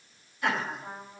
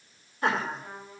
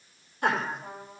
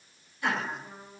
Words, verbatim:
(no speech)